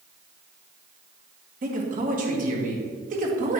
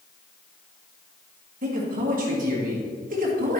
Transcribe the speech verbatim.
Think of poetry, dear me. Think of poetry.